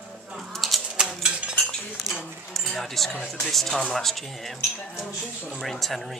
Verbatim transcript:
Yeah, I discovered that this time last year, when we were in Tenerife,